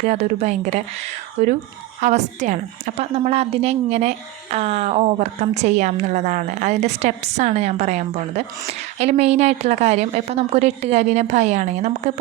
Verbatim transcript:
നമുക്ക് അതൊരു ഭയങ്കര ഒരു അവസ്ഥയാണ്. അപ്പം നമ്മൾ അതിനെങ്ങനെ ഓവർകം ചെയ്യാം എന്നുള്ളതാണ്, അതിൻ്റെ സ്റ്റെപ്സാണ് ഞാൻ പറയാൻ പോകുന്നത്. അതിൽ മെയിനായിട്ടുള്ള കാര്യം, ഇപ്പോൾ നമുക്കൊരു എട്ടുകാലിനെ ഭയമാണെങ്കിൽ നമുക്കിപ്പോൾ